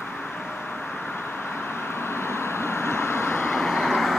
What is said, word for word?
(no speech)